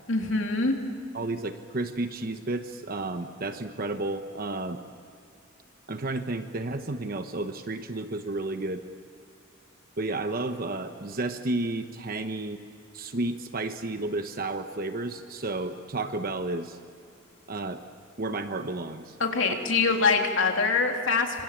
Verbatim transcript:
Mm-hmm. All these like crispy cheese bits. Um, that's incredible. Um, I'm trying to think. They had something else. Oh, the street chalupas were really good. But yeah, I love uh, zesty, tangy, sweet, spicy, a little bit of sour flavors. So Taco Bell is uh, where my heart belongs. Okay, do you like other fast